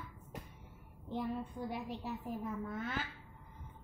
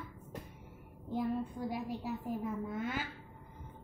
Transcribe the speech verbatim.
yang sudah dikasih nama